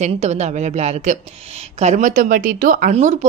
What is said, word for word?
Send வந்து அவைலபிளாக இருக்குது. கருமத்தம்பட்டி டு அன்னூர்